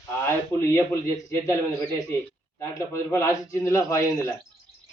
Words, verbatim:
ఆ అప్పులు ఈ అప్పులు చేసి చేద్దాల మీద పెట్టేసి దాంట్లో పది రూపాయలు ఆశించిందిలా పోయిందిలా